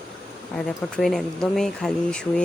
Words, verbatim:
আর দেখো ট্রেন একদমই খালি, শুয়ে